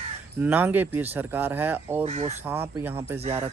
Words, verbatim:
नांगे पीर सरकार है और वो सांप यहाँ पे ज़ियारत